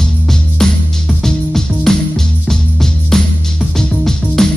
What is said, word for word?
(no speech)